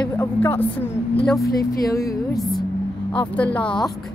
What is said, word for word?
We've got some lovely views of the loch.